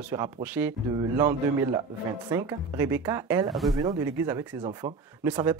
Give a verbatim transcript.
se rapprocher de l'an deux mille vingt-cinq. Rebecca, elle, revenant de l'église avec ses enfants, ne savait